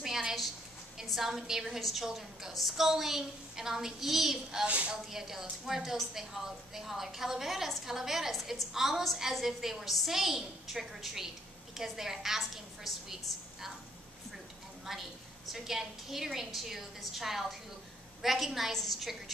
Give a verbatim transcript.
Spanish. In some neighborhoods, children go sculling, and on the eve of El Dia de los Muertos, they holler, they holler, calaveras, calaveras. It's almost as if they were saying trick or treat, because they are asking for sweets, um, fruit, and money. So again, catering to this child who recognizes trick or treat.